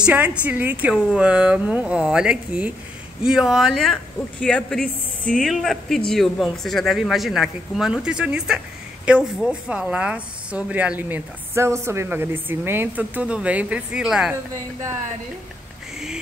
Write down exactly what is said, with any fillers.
Chantilly, que eu amo, olha aqui. E olha o que a Priscila pediu. Bom, você já deve imaginar que com uma nutricionista eu vou falar sobre alimentação, sobre emagrecimento. Tudo bem, Priscila? Tudo bem, Dari.